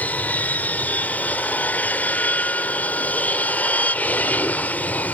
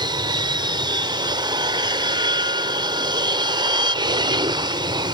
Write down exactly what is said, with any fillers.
(no speech)